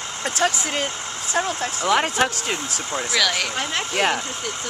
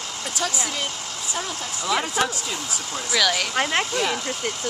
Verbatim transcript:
A Tux yeah. student, several Tux students. A lot of Tux students support us. Really? Actually. I'm actually yeah. interested. So